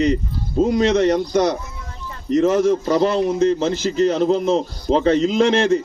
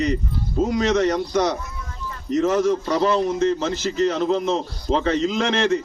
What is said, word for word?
భూమి మీద ఎంత ఈరోజు ప్రభావం ఉంది మనిషికి అనుబంధం ఒక ఇల్లు అనేది